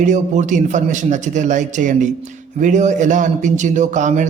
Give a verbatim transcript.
Video పూర్తి information నచ్చితే like చేయండి. వీడియో ఎలా అనిపించిందో కామెంట్